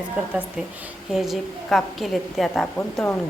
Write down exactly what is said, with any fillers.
करत असते. हे जे काप केलेत ते आता आपण तळून